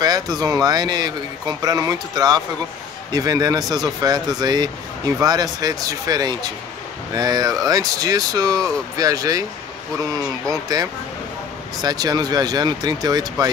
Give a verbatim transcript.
ofertas online, comprando muito tráfego e vendendo essas ofertas aí em várias redes diferentes. É, antes disso, viajei por um bom tempo, sete anos viajando, trinta e oito países.